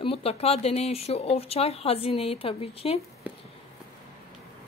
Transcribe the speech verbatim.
Mutlaka deneyin şu Of Çay Hazine'yi tabii ki.